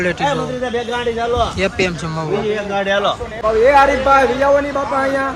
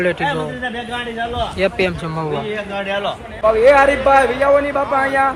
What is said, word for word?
APM છે મહુવા. એ હરીફભાઈ વિજાવોની બાપા અહીંયા